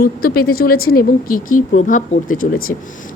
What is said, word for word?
গুরুত্ব পেতে চলেছেন এবং কি কি প্রভাব পড়তে চলেছে।